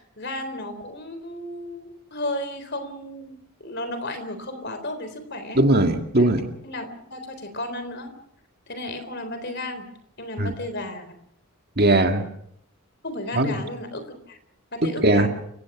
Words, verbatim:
Gan nó cũng hơi không nó nó có ảnh hưởng không quá tốt đến sức khỏe ấy. Đúng rồi, đúng rồi. Nên là sao cho trẻ con ăn nữa. Thế nên là em không làm pate gan, em làm À, pate gà. gà. Không phải gan gà luôn là ức gà, pate ức ức gà. gà.